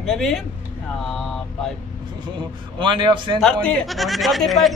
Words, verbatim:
Maybe uh, five. One day of sin. thirty, one day, thirty-five.